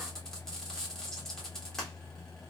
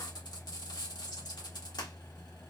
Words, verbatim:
(no speech)